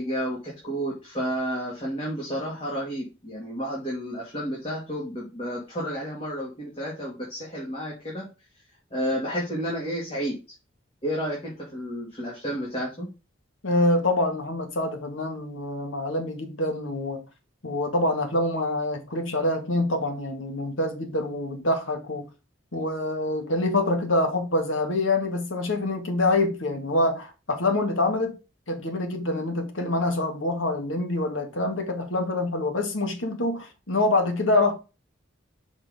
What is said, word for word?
وكتكوت، ففنان بصراحة رهيب يعني. بعض الأفلام بتاعته ب- بتفرج عليها مرة واتنين وتلاتة وبتسحل معاه كده. آه، بحس إن أنا إيه سعيد. إيه رأيك أنت في, ال- في الأفلام بتاعته؟ آه، طبعا محمد سعد فنان آه، عالمي جدا و... وطبعا أفلامه ما يختلفش عليها اتنين طبعا، يعني ممتاز جدا وبتضحك و... وكان ليه فترة كده حقبة ذهبية يعني، بس أنا شايف إن يمكن ده عيب يعني. هو أفلامه اللي اتعملت كانت جميلة جدا، إن أنت بتتكلم عنها سواء بوحة ولا الليمبي ولا الكلام ده، كانت أفلام فعلا حلوة. بس مشكلته إن هو بعد كده راح